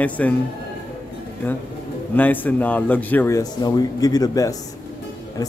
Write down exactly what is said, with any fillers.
Nice and, yeah, nice and uh, luxurious. Now we give you the best.